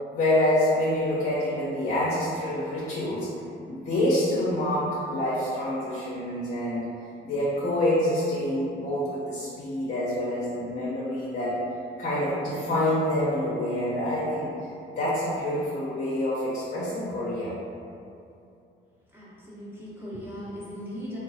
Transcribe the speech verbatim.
Whereas when you look at even the ancestral rituals, they still mark life's transitions, and they are coexisting both with the speed as well as the memory that kind of define them in a way. And I think that's a beautiful way of expressing Korea. Absolutely, Korea is indeed a